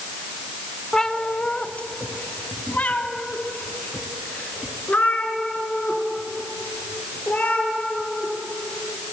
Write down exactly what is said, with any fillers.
(no speech)